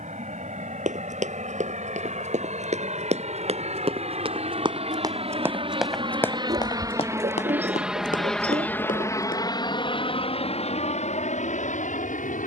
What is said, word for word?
(no speech)